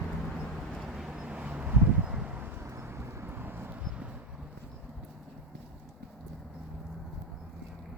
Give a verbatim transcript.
(no speech)